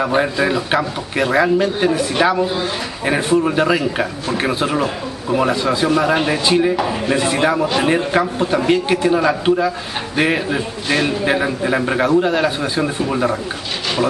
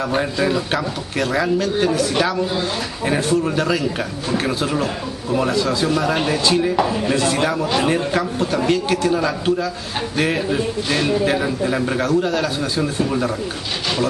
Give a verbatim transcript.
a poder tener los campos que realmente necesitamos en el fútbol de Renca, porque nosotros, los, como la asociación más grande de Chile, necesitamos tener campos también que estén a la altura de, de, de, de, la, de la envergadura de la asociación de fútbol de Renca.